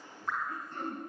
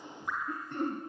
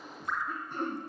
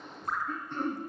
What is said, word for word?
(no speech)